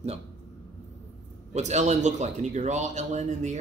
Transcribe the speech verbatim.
No. What's ln look like? Can you draw ln in the air?